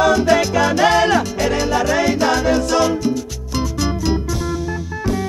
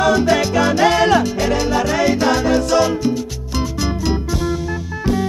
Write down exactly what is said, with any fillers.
Ponte canela, eres la reina del sol.